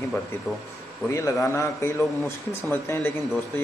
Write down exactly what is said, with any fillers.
नहीं बढ़ती। तो और ये लगाना कई लोग मुश्किल समझते हैं, लेकिन दोस्तों